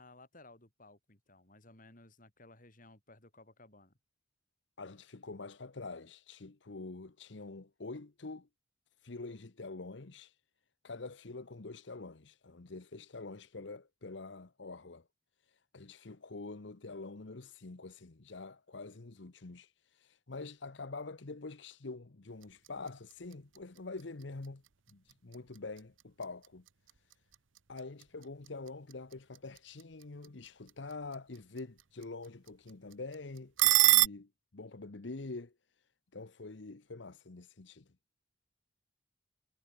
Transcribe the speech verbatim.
na lateral do palco, então, mais ou menos naquela região perto do Copacabana. A gente ficou mais para trás. Tipo, tinham oito filas de telões, cada fila com dois telões. Eram dezesseis telões pela, pela orla. A gente ficou no telão número cinco, assim, já quase nos últimos. Mas acabava que depois que se deu de um espaço, assim, você não vai ver mesmo muito bem o palco. Aí a gente pegou um telão que dava pra ficar pertinho, e escutar, e ver de longe um pouquinho também, e bom pra beber. Então foi, foi massa nesse sentido.